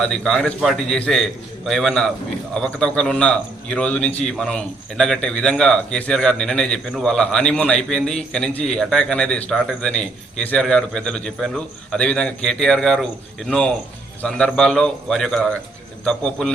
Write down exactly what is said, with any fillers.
అది కాంగ్రెస్ పార్టీ చేసే ఏమన్నా అవకతవకలు ఉన్నా ఈ రోజు నుంచి మనం ఎండగట్టే విధంగా కేసీఆర్ గారు నిన్ననే చెప్పారు. వాళ్ళ హానీమూన్ అయిపోయింది, ఇక్కడి నుంచి అటాక్ అనేది స్టార్ట్ అవుతుందని కేసీఆర్ గారు పెద్దలు చెప్పారు. అదేవిధంగా కేటీఆర్ గారు ఎన్నో సందర్భాల్లో వారి యొక్క తప్పులు